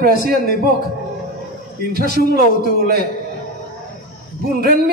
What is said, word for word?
President ni bok in thasung lo tu le bun ren